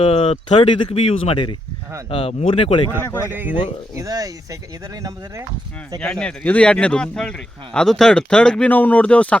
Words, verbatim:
Third ಇದಕ್ಕೆ B use ಮಾಡಿರಿ, ಮೂರನೇ ಕೊಳೆಗೆ ಇದು ಎರಡನೇದು. ಅದು ಥರ್ಡ್ ಥರ್ಡ್ ಬಿ ನಾವು ನೋಡಿದೆವು